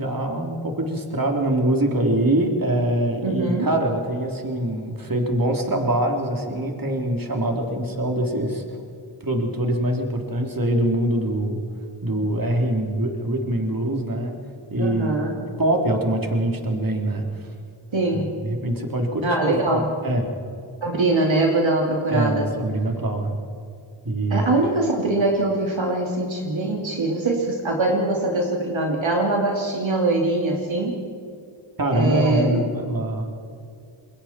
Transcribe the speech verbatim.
Já um pouco de estrada na música aí, é, e Uhum. cara, ela tem assim feito bons trabalhos assim, tem chamado a atenção desses produtores mais importantes aí do mundo do, do R and B, Rhythm and Blues, né? E, e Aham. pop automaticamente também, né? De Sim. repente você pode Ah, curtir. legal. É, Sabrina, né? Eu vou dar uma é, procurada. Sabrina Clara. É, A E única Sabrina que eu ouvi falar recentemente, não sei se agora eu não vou saber o sobrenome. Ela é uma baixinha loirinha, assim. cara, não, É, ela